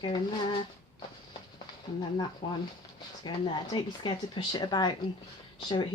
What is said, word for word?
Go in there, and then that one, let's go in there. Don't be scared to push it about and show it